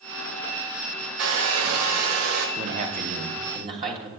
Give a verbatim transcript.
Good afternoon. In the height of